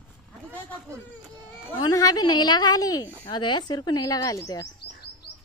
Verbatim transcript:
उन्हें भी नहीं लगा ली, अरे सिर को नहीं लगा ली देख।